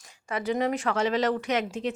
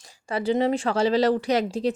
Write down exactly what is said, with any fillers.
তার জন্য আমি সকালবেলা উঠে একদিকে